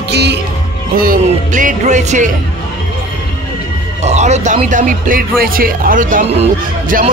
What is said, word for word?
কি প্লেট রয়েছে, আরও দামি দামি প্লেট রয়েছে, আরও দাম যেমন